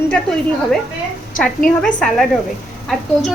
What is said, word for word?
তৈরি হবে, চাটনি হবে, স্যালাড হবে। আর তোজো